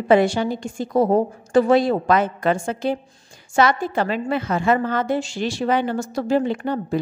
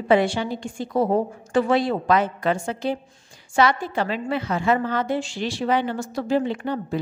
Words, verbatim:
परेशानी किसी को हो तो वह ये उपाय कर सके। साथ ही कमेंट में हर हर महादेव, श्री शिवाय, नमस्तुभ्यम लिखना